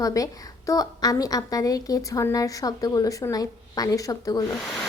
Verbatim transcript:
হবে। তো আমি আপনাদেরকে ঝর্ণার শব্দগুলো শোনাই, পানির শব্দগুলো।